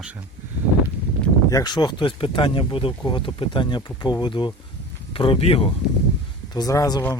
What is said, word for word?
машин. Якщо хтось питання буде, у кого-то питання по поводу пробігу, то зразу вам